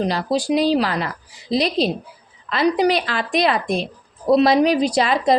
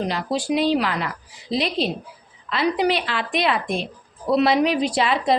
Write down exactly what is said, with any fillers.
सुना, कुछ नहीं माना, लेकिन अंत में आते आते वो मन में विचार कर